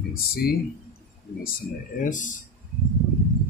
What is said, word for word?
You can see, we're going to send an S.